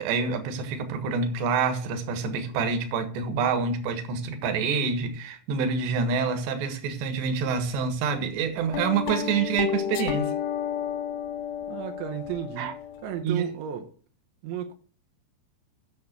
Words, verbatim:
aí a pessoa fica procurando pilastras para saber que parede pode derrubar, onde pode construir parede, número de janelas, sabe? Essa questão de ventilação, sabe? É, é uma coisa que a gente ganha com a experiência. Ah, cara, entendi. Cara, então, E ó, uma,